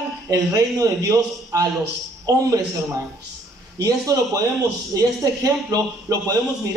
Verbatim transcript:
el reino de Dios a los hombres, hermanos. Y esto lo podemos, y este ejemplo lo podemos mirar